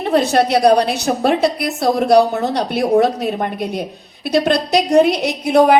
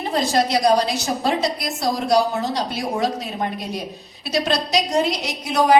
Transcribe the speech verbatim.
तीन वर्षात या गावाने शंभर टक्के सौर गाव म्हणून आपली ओळख निर्माण केली आहे। इथे प्रत्येक घरी एक किलोवॅट